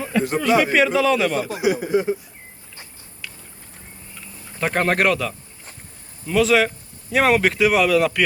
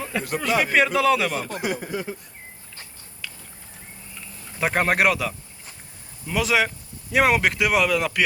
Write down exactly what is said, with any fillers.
Już wypierdolone mam. Taka nagroda. Może nie mam obiektywu, ale napierdolę.